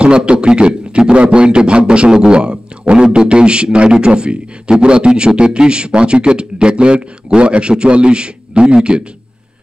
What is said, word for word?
রক্ষণাত্মক cricket ত্রিপুরার পয়েন্টে ভাগ বসালো গোয়া। অনূর্ধ্ব তেইশ নাইডু ট্রফি ত্রিপুরা তিনশো তেত্রিশ, পাঁচ উইকেট ডেক্লেয়ার্ড, গোয়া একশো চুয়াল্লিশ, দুই উইকেট।